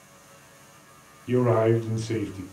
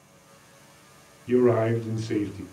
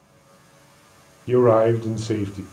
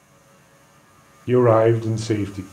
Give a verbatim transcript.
He arrived in safety.